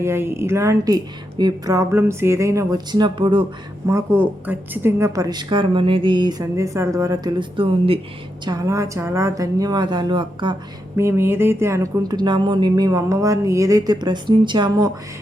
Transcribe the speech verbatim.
ఇలాంటి ఈ ప్రాబ్లమ్స్ ఏదైనా వచ్చినప్పుడు మాకు ఖచ్చితంగా పరిష్కారం అనేది ఈ సందేశాల ద్వారా తెలుస్తూ ఉంది. చాలా చాలా ధన్యవాదాలు అక్క. మేము ఏదైతే అనుకుంటున్నామో మేము అమ్మవారిని ఏదైతే ప్రశ్నించామో